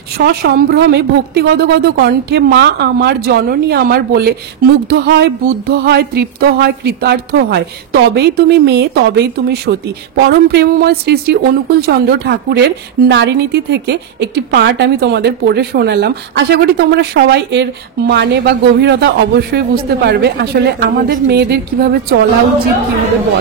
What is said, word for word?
সসম্ভ্রমে ভক্তিগদগদ কণ্ঠে মা আমার, জননী আমার বলে মুগ্ধ হয়, বুদ্ধ হয়, তৃপ্ত হয়, কৃতার্থ হয়। তবেই তুমি মেয়ে, তবেই তুমি সতী। পরম প্রেমময় শ্রী শ্রী অনুকূল চন্দ্র ঠাকুরের নারীনীতি থেকে একটি পাঠ আমি তোমাদের পড়ে শোনালাম। আশা করি তোমরা সবাই এর মানে বা গভীরতা অবশ্যই বুঝতে পারবে। আসলে আমাদের মেয়েদের কিভাবে চলা উচিত, কিভাবে